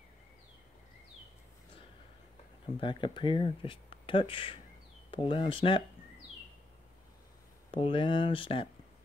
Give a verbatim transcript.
Come back up here, just touch, pull down, snap, pull down, snap.